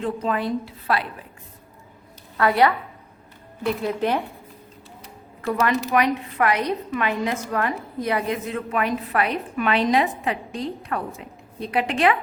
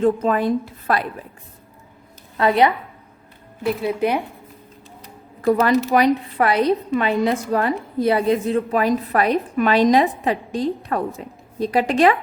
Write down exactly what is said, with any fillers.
Zero point five x आ गया। देख लेते हैं को one point five minus one, ये आ गया zero point five minus thirty thousand, ये कट गया।